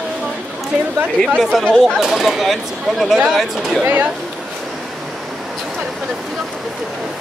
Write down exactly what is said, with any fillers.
Heben das dann hoch, dann kommen noch, rein, kommen noch Leute ja. rein zu dir. Ja, ja.